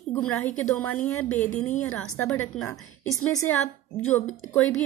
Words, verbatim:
गुमराही के दो मानी है, बेदीनी या रास्ता भटकना। इसमें से आप जो कोई भी